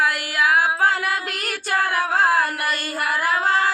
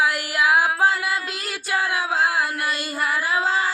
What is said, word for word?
अपन बिचरवा नैहरवा